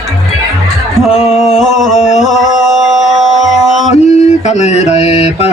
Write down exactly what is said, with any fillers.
ขอกันให้ได้